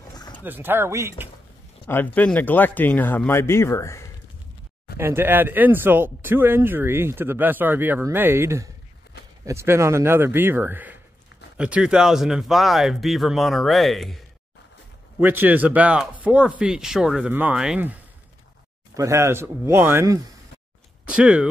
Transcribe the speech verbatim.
This entire week, I've been neglecting uh, my beaver. And to add insult to injury to the best R V ever made, it's been on another beaver. A two thousand five Beaver Monterey, which is about four feet shorter than mine, but has one, two,